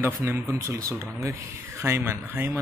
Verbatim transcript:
Of நிம்க்குன்னு சொல்லி சொல்கிறாங்க. Hymen hymen